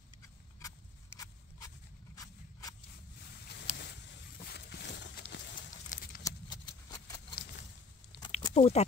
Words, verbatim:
ปูตัด